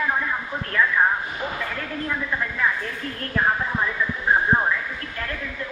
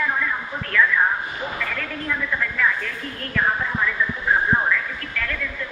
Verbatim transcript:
उन्होंने हमको दिया था वो पहले दिन ही हमें समझ में आ गया कि ये यहाँ पर हमारे साथ घपला हो रहा है, क्योंकि पहले दिन से